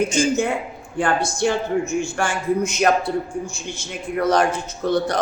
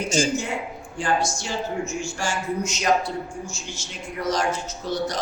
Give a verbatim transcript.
Şimdi ya biz tiyatrocuyuz, ben gümüş yaptırıp gümüşün içine kilolarca çikolata